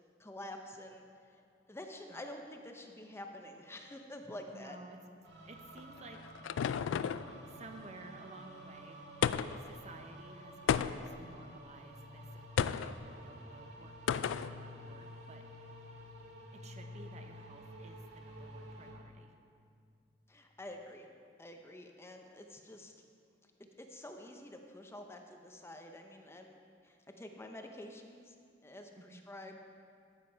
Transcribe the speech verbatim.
collapse, and that should I don't think that should be happening like that. No, it's it seems like somewhere along the way, society has begun to normalize this and work, but it should be that your health is the number one priority. I agree. I agree, and it's just it, it's so easy to push all that to the side. I mean, I, I take my medications as prescribed.